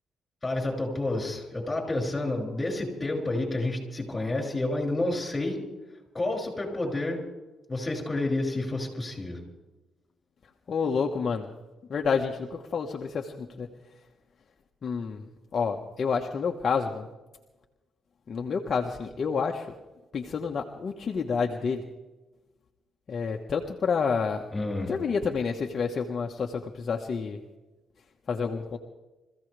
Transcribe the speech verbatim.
Fala, Exatopoulos. Eu tava pensando, desse tempo aí que a gente se conhece, e eu ainda não sei qual superpoder você escolheria se fosse possível. Ô, louco, mano. Verdade, gente nunca falou sobre esse assunto, né? Hum, ó, eu acho que no meu caso, mano, no meu caso, assim, eu acho, pensando na utilidade dele, é, tanto pra. Hum. Serviria também, né? Se eu tivesse alguma situação que eu precisasse fazer algum